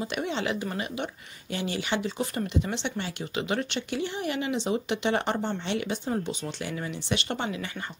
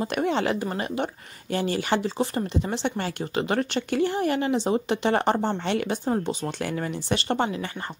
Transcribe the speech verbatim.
قوي على قد ما نقدر، يعني لحد الكفته ما تتماسك معاكي وتقدري تشكليها. يعني انا زودت تلات اربع معالق بس من البقسماط، لان ما ننساش طبعا ان احنا